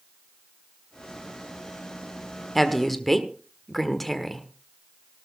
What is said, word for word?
Have to use bait? Grinned Terry.